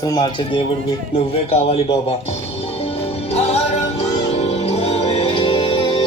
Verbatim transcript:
మార్చే దేవుడివి నువ్వే కావాలి బాబా.